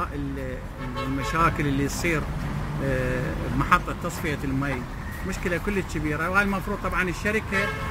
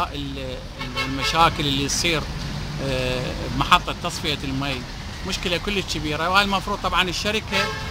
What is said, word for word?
المشاكل اللي تصير بمحطة تصفية المي مشكلة كلش كبيرة، وهي المفروض طبعا الشركة